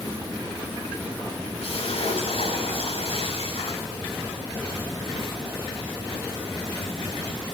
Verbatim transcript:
(no speech)